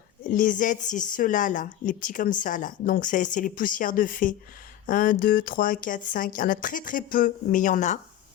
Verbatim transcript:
Les aides, c'est ceux-là, là, les petits comme ça, là. Donc, c'est les poussières de fée. un, deux, trois, quatre, cinq. Il y en a très, très peu, mais il y en a.